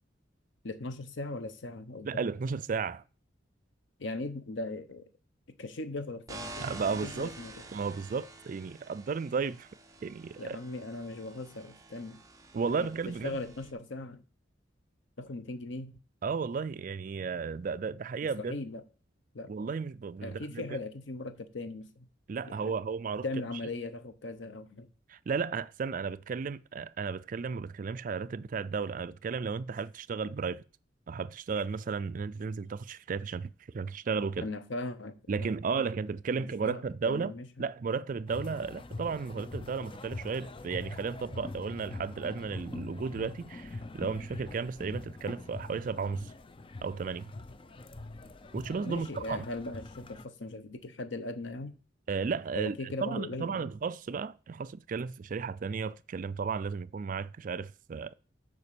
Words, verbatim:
ال اتناشر ساعة ولا الساعة لا، ال قصدك؟ اتناشر ساعة. يعني إيه ده؟ الكاشير بياخد أكتر من كده، بقى أنا لسه بالظبط. أسمع كده. ما هو بالظبط يعني، قدرني طيب. يعني يا عمي أنا مش بهزر، استنى. والله أنت بتكلم بتشتغل بجد. اتناشر ساعة تاخد ميتين جنيه؟ اه والله يعني، آه، ده ده ده حقيقة بجد. مستحيل، لا. لا. والله مش ب- مش أكيد في حاجة، بضحك. أكيد في مرتب تاني مثلا، لا، ولا هو حاجة. هو معروف كده بتعمل مش. عملية تاخد كذا أو حاجة. لا لا، استنى، انا بتكلم انا بتكلم ما بتكلمش على الراتب بتاع الدوله، انا بتكلم لو انت حابب تشتغل برايفت، او حابب تشتغل مثلا ان انت تنزل تاخد شيفتات عشان عشان تشتغل وكده. أنا فاهمك لكن فاهمك اه لكن انت بتتكلم كمرتب دوله، مش لا عارف. مرتب الدوله، لا طبعا مرتب الدوله مختلف شويه. يعني خلينا نطبق، لو قلنا الحد الادنى للوجود دلوقتي، لو مش فاكر كام، بس تقريبا تتكلم في حوالي سبعة ونص او ثمانية، وتش دول ماشي، آه، مستحقا. هل بقى الشركة الخاصة مش هتديك الحد الأدنى يعني؟ آه لا، هو كده آه، كده برضه طبعا قليل طبعا يعني. الخاص بقى، الخاص بتتكلم في شريحه تانيه، وبتتكلم طبعا لازم يكون معاك مش عارف